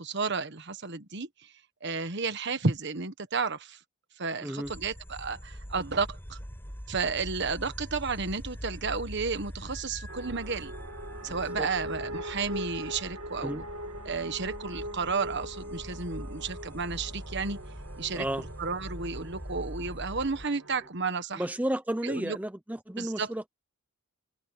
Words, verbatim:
الخسارة اللي حصلت دي آآ هي الحافز إن أنت تعرف، فالخطوة اهم. الجاية تبقى أدق، فالأدق طبعًا إن أنتم تلجأوا لمتخصص في كل مجال، سواء صح. بقى ب محامي يشارككم أو إمم. آآ يشارككم القرار أقصد، مش لازم مشاركة بمعنى شريك يعني، يشارككم آه. القرار ويقول لكم ويبقى هو المحامي بتاعكم بمعنى أصح، مشورة ويقول قانونية، لكم ناخد ناخد منه بالضبط. مشورة